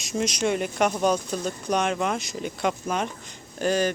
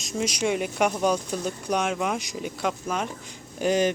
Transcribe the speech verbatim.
Şöyle kahvaltılıklar var. Şöyle kaplar.